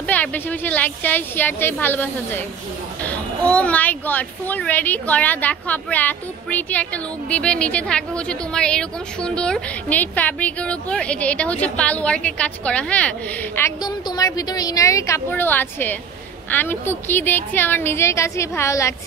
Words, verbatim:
আর বেশি বেশি লাইক চাই, শেয়ার চাই, ভালোবাসা চাই। ও মাই গড, ফুল রেডি করা। দেখো আপনারা এত প্রিটি একটা লুক দিবে। নিচে থাকবে হচ্ছে তোমার এরকম সুন্দর নেট ফ্যাব্রিকের উপর, এই যে এটা হচ্ছে পাল ওয়ার্কের কাজ করা। হ্যাঁ, একদম তোমার ভিতরে ইনারের কাপড়ও আছে। আমি তো কি দেখছি, আমার নিজের কাছেই ভালো লাগছে।